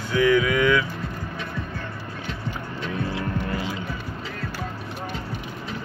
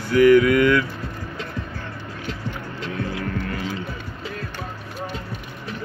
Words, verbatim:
Zitted.